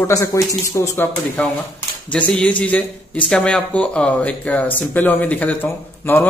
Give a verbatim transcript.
छोटा सा कोई चीज को उसको आपको दिखाऊंगा। जैसे ये चीज है, इसका मैं आपको एक सिंपल वे में दिखा देता हूँ। नॉर्मल